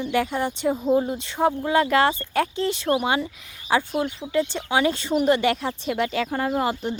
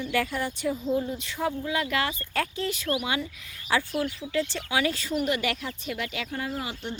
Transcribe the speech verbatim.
দেখা যাচ্ছে হলুদ, সবগুলা গাছ একই সমান আর ফুল ফুটেছে, অনেক সুন্দর দেখাচ্ছে। বাট এখন আমি অত